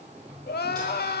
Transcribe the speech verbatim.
(no speech)